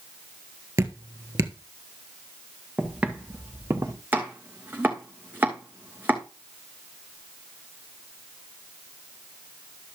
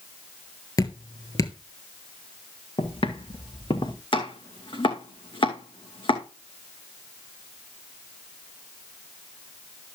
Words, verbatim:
(no speech)